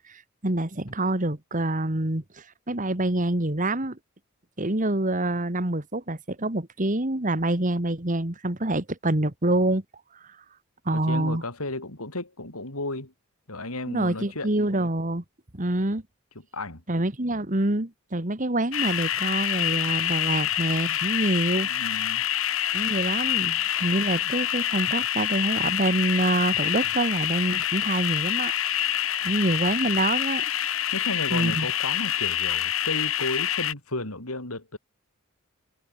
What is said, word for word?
nên là sẽ coi được ờ, máy bay bay ngang nhiều lắm, kiểu như ờ, năm mười phút là sẽ có một chuyến là bay ngang bay ngang xong có thể chụp hình được luôn. Ờ, Ở chị em ngồi cà phê đây cũng cũng thích, cũng cũng vui, kiểu anh đúng em ngồi rồi, nói chiêu chuyện chiêu đồ. Ừ. chụp ảnh. Rồi mấy cái ừ, rồi mấy cái quán mà decor rồi à, Đà Lạt nè cũng nhiều, Ừ. cũng nhiều lắm. Hình như là cái cái phong cách đó tôi thấy ở bên ờ, Thủ Đức đó là đang triển khai nhiều lắm á, cũng nhiều quán bên đó đó. Thế trong Sài Ừ. Gòn này có quán là kiểu kiểu cây cối sân vườn nọ kia không? Đợt